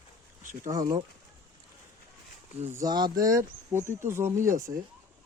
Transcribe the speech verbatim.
সেটা হলো যাদের পতিত জমি আছে